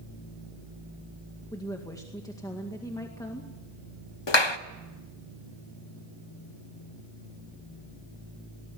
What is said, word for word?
Would you have wished me to tell him that he might come?